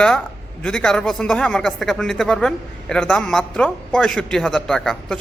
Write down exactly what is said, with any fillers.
যদি কারোর পছন্দ হয় আমার কাছ থেকে আপনি নিতে পারবেন। এটার দাম মাত্র পঁয়ষট্টি হাজার টাকা। তো